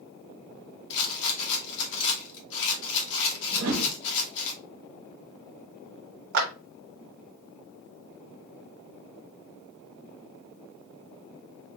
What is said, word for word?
(no speech)